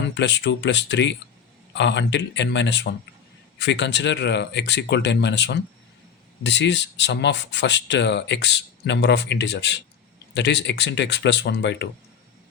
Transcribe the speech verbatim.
one plus two plus three uh, until n minus one. If we consider uh, x equal to n minus one, this is sum of first uh, x number of integers, that is x into x plus one by two.